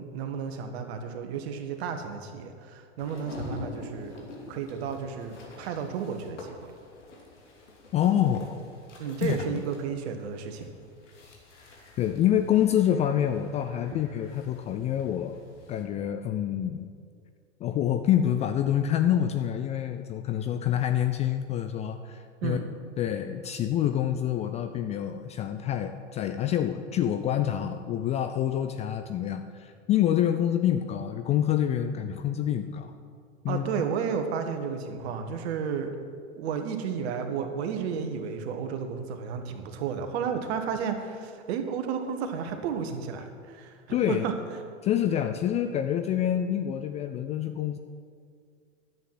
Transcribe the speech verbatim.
能不能想办法，就是说，尤其是一些大型的企业，能不能想办法，就是可以得到就是派到中国去的机会？哦，嗯，这也是一个可以选择的事情。对，因为工资这方面我倒还并没有太多考虑，因为我感觉，嗯，我并不是把这东西看那么重要，因为怎么可能说，可能还年轻，或者说，因为、嗯、对起步的工资我倒并没有想得太在意，而且我据我观察，我不知道欧洲其他怎么样，英国这边工资并不高，工科这边感觉工资并不高。嗯、啊，对，我也有发现这个情况，就是我一直以为，我我一直也以为说欧洲的工资好像挺不错的，后来我突然发现，哎，欧洲的工资好像还不如新西兰。对，真是这样。其实感觉这边英国这边伦敦是工资